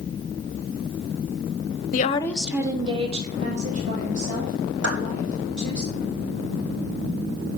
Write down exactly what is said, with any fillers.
The artist had engaged the message for himself and life just